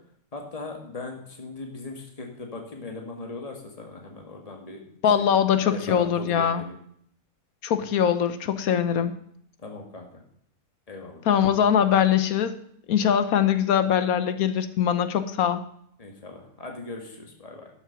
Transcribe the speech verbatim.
Hatta ben şimdi bizim şirkette bakayım, eleman arıyorlarsa sana hemen oradan bir Vallahi o da çok iyi olur referans ya. vereyim. Çok iyi olur. Çok sevinirim. Tamam kanka. Eyvallah. Tamam, o zaman haberleşiriz. İnşallah sen de güzel haberlerle gelirsin bana. Çok sağ ol. İnşallah. Hadi görüşürüz. Bay bay.